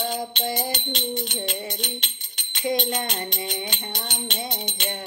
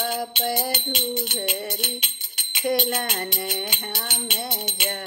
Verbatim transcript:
पैधु धरी खेलाने हमें जा।